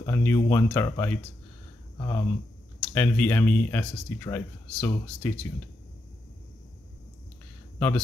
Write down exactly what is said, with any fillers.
a new one terabyte um, NVMe S S D drive. So stay tuned.